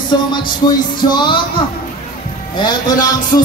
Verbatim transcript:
So much, Quiz Chong. Eto na ang